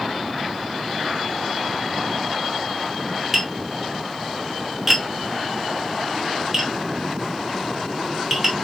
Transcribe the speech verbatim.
(no speech)